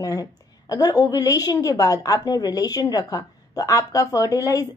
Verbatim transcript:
है। अगर ओव्यूलेशन के बाद आपने रिलेशन रखा तो आपका फर्टिलाइज